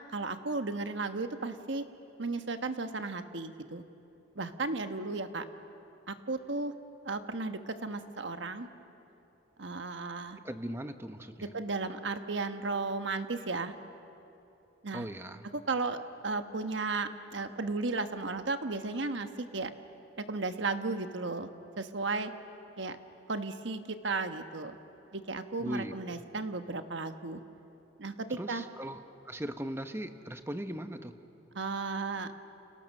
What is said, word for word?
kalau aku dengerin lagu itu pasti menyesuaikan suasana hati gitu. Bahkan ya dulu ya Kak, aku tuh, eee, pernah deket sama seseorang, eee, Dekat di mana tuh maksudnya? deket dalam artian romantis ya. Nah, Oh ya, aku kalau, eee, punya, eee, pedulilah sama orang tuh aku biasanya ngasih kayak rekomendasi lagu gitu loh, sesuai kayak kondisi kita gitu. Jadi kayak aku wih. merekomendasikan beberapa lagu. Nah Terus ketika, kalau kasih rekomendasi responnya gimana tuh? eee